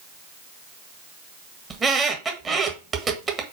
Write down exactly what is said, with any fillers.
(no speech)